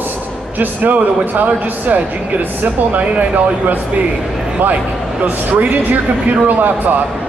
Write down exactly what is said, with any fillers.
Just know that what Tyler just said, you can get a simple ninety-nine dollar U S B mic, goes straight into your computer or laptop,